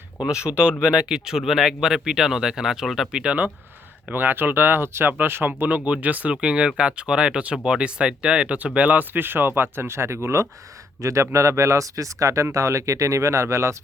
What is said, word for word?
কোনো সুতো উঠবে না, কিচ্ছু উঠবে না, একবারে পিটানো। দেখেন আঁচলটা পিটানো এবং আঁচলটা হচ্ছে আপনার সম্পূর্ণ গর্জিয়াস লুকিংয়ের কাজ করা। এটা হচ্ছে বডির সাইডটা, এটা হচ্ছে ব্লাউজ পিস সহ পাচ্ছেন শাড়িগুলো। যদি আপনারা ব্লাউজ পিস কাটেন তাহলে কেটে নেবেন, আর ব্লাউজ